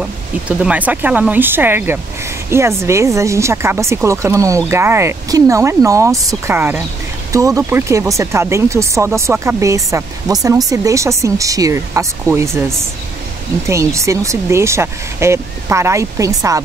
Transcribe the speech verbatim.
e tudo mais, só que ela não enxerga. E às vezes a gente acaba se colocando num lugar que não é nosso, cara. Tudo porque você tá dentro só da sua cabeça. Você não se deixa sentir as coisas, entende? Você não se deixa é, parar e pensar,